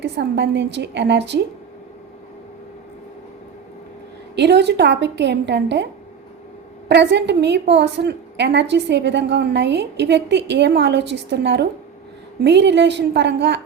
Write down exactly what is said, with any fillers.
కి సంబంధించి ఎనర్జీ. ఈరోజు టాపిక్ ఏమిటంటే ప్రజెంట్ మీ పర్సన్ ఎనర్జీస్ ఏ విధంగా ఉన్నాయి, ఈ వ్యక్తి ఏం ఆలోచిస్తున్నారు, మీ రిలేషన్ పరంగా